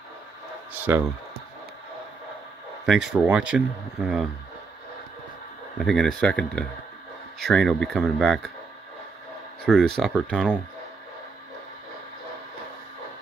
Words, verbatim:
So, thanks for watching. Uh, I think in a second the train will be coming back through this upper tunnel.